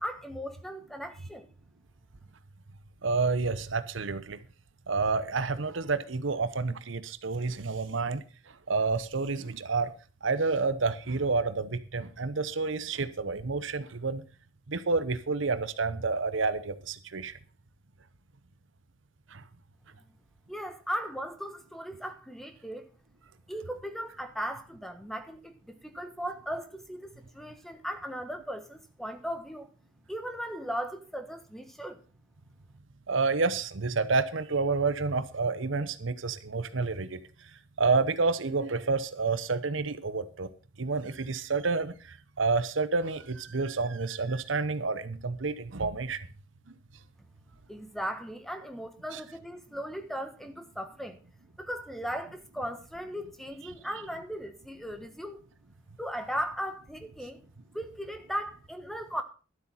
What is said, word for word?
and emotional connection. Uh, yes, absolutely. Uh, I have noticed that ego often creates stories in our mind, uh, stories which are either uh, the hero or the victim, and the stories shape our emotion even before we fully understand the uh, reality of the situation. Yes, and once those stories are created, ego becomes attached to them, making it difficult for us to see the situation and another person's point of view, even when logic suggests we should. Uh, yes, this attachment to our version of uh, events makes us emotionally rigid uh, because ego prefers uh, certainty over truth. Even if it is certain, uh, certainty it's built on misunderstanding or incomplete information. Exactly, and emotional rigidity slowly turns into suffering because life is constantly changing, and when we rece- uh, resume to adapt our thinking, we create that inner con-